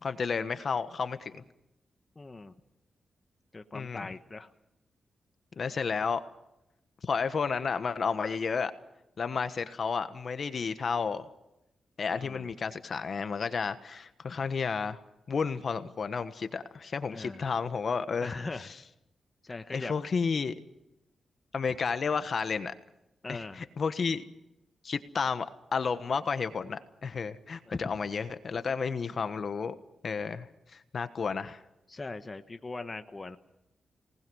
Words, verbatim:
ความเจริญไม่เข้าเข้าไม่ถึง อืมเกิดคอืวามมตายอีกแล้วแล้วเสร็จแล้วพอไอ้พวกนั้นอ่ะมันออกมาเยอะๆอะแล้ว mindset เขาอ่ะไม่ได้ดีเท่าไอ้อันที่มันมีการศึกษาไงมันก็จะค่อนข้างที่จะวุ่นพอสมควรถ้าผมคิดอ่ะแค่ผมเออ คิดทำผมก็เออ ใช่ก็ไอ้อยากพวกที่อเมริกาเรียกว่าคาเรนอ่ะ เออ พวกที่คิดตามอารมณ์มากกว่าเหตุผลอ่ะเออมันจะออกมาเยอะแล้วก็ไม่มีความรู้เออน่ากลัวนะใช่ใช่พี่ก็ว่าน่ากลัว